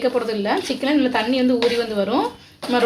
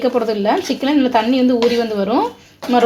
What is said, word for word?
போகிறது இல்லை. சிக்கனில் இதில் தண்ணி வந்து ஊறி வந்து வரும். நம்ம